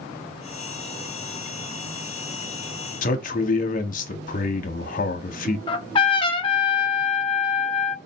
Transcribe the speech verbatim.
Such were the events that preyed on the heart of Phoebe.